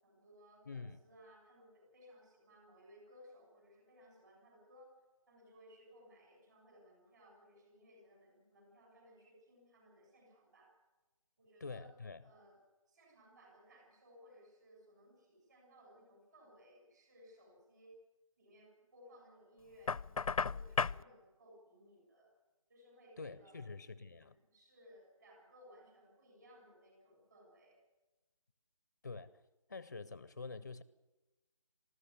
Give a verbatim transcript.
很多粉嗯。丝啊，他们非非常喜欢某一位歌手，或者是非常喜欢他的歌，他们就会去购买演唱会的门票，或者是音乐节的门门票，专门去听他们的现场版。我觉得，对对。呃，现场版的感受，或者是所能体现到的那种氛围，是手机里面播放那种音乐，可能百分之九十不能够比拟的。就是会觉对，确得，实是这样。嗯，是两个完全不一样的那种氛围。对，但是怎么说呢，就像